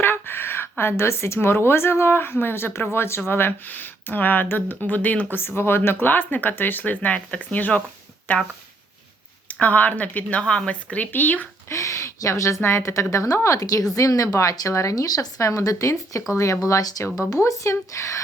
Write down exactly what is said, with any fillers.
Дніпра, досить морозило. Ми вже проводжували до будинку свого однокласника, то йшли, знаєте, так сніжок так гарно під ногами скрипів. Я вже, знаєте, так давно таких зим не бачила. Раніше в своєму дитинстві, коли я була ще у бабусі,